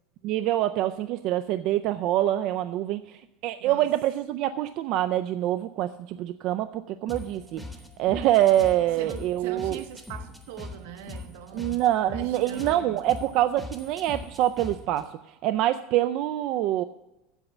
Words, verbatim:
Nível hotel cinco estrelas. Você deita, rola, é uma nuvem. É, eu ainda Nossa. preciso me acostumar, né, de novo com esse tipo de cama, porque, como eu disse, é, Você, eu... você não tinha esse espaço todo, né? Então, Não, mexe ne- também. não, é por causa que nem é só pelo espaço, é mais pelo